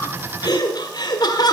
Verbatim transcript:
(no speech)